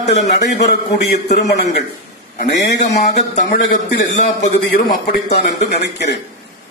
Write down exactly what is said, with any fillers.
நடைபெறக்கூடிய திருமணங்கள் அநேகமாக தமிழகத்தில் எல்லா பகுதியிலும் அப்படித்தான் என்று நினைக்கிறேன்.